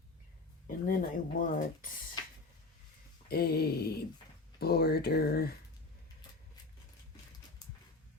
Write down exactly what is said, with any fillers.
And then I want a border